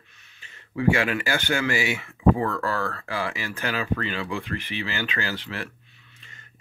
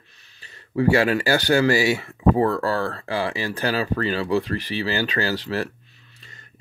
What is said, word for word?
We've got an S M A for our uh, antenna for, you know, both receive and transmit.